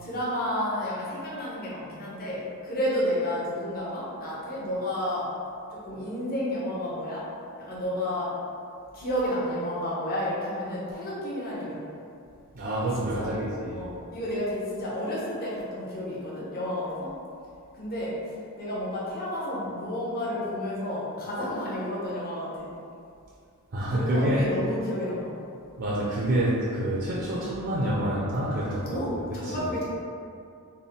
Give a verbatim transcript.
드라마는 약간 생각나는 게 많긴 한데 그래도 내가 누군가가 나한테 너가 조금 인생 영화가 뭐야? 약간 너가 기억에 남는 영화가 뭐야? 이렇게 하면은 태극기라는 이유. 아, 그것도 진짜. 명작이지. 어, 이거 내가 되게 진짜 어렸을 때 봤던 기억이 있거든 영화관에서. 근데 내가 뭔가 태어나서 무언가를 보면서 가장 많이 울었던 영화 같아. 아, 그 그게 그게 너무 기억에 남아. 맞아. 그게 그 최초 천만 영화였나? 그랬던 거 어, 같아. 그치? 정말 그게